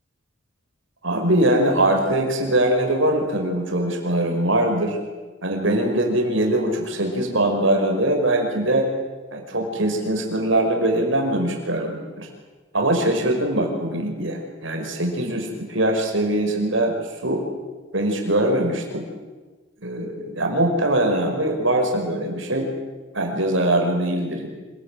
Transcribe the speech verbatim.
Abi yani artı eksi değerleri var tabii bu çalışmaların vardır. Hani benim dediğim yedi buçuk sekiz bandı aralığı belki de yani çok keskin sınırlarla belirlenmemiş bir aralıktır. Ama şaşırdım bak bu bilgiye. Yani sekiz üstü pH seviyesinde su ben hiç görmemiştim. Ee, yani muhtemelen abi varsa böyle bir şey bence zararlı değildir.